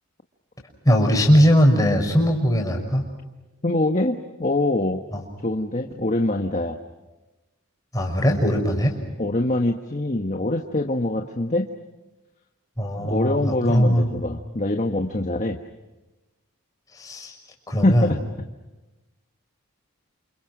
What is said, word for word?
야, 우리 심심한데 스무고개나 할까? 스무고개? 오, 어. 좋은데? 오랜만이다, 야. 아, 그래? 오랜만에? 오랜만이지? 어렸을 때 해본 것 같은데? 어, 어려운 아, 걸로 한번 그러면, 내줘봐. 나 이런 거 엄청 잘해. 그러면,